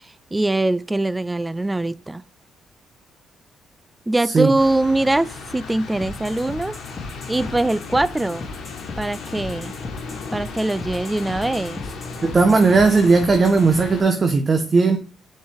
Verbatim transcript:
y a él que le regalaron ahorita. Ya Sí, tú miras si te interesa el uno y pues el cuatro para que, para que lo lleves de una vez. de todas maneras, el día que ella me muestra qué otras cositas tiene.